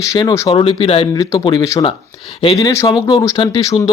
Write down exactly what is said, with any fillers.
সেন ও স্বরলিপি রায়ের নৃত্য পরিবেশনা। এই দিনের সমগ্র অনুষ্ঠানটি সুন্দর